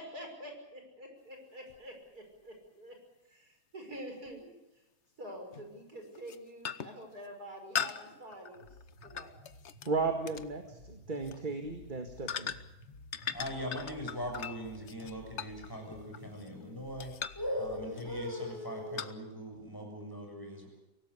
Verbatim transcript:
So, to be continued, I hope everybody has fun tonight. Rob, you're next, then Katie, then Stephanie. Uh, yeah, my name is Robert Williams, again, located in Chicago, County, Illinois. I'm an N E A certified paralegal mobile notary